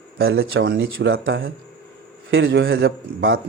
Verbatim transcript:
पहले चवन्नी चुराता है, फिर जो है जब बात